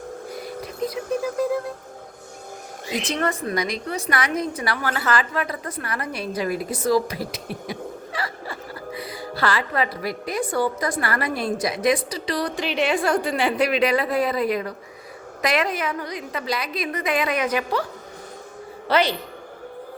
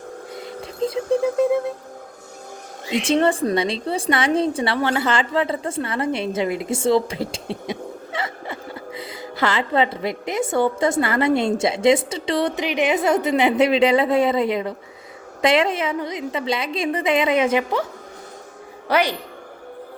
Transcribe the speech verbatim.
Itching వస్తుందా నీకు? స్నానం చేయించినా మొన్న హాట్ వాటర్తో స్నానం చేయించా వీడికి, సోప్ పెట్టి హాట్ వాటర్ పెట్టి సోప్తో స్నానం చేయించా. జస్ట్ టూ త్రీ డేస్ అవుతుంది అంతే. వీడు ఎలా తయారయ్యాడు? తయారయ్యాను ఇంత బ్లాక్గా ఎందుకు తయారయ్యా చెప్పు? ఓయ్